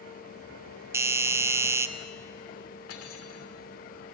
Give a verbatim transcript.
(no speech)